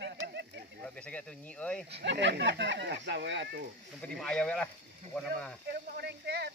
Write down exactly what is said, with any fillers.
Wala biasa gak tuh nyi euy. Sawe atuh. Tempat di maayawe lah. Pokona mah.